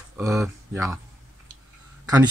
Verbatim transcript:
Äh, ja. Kann ich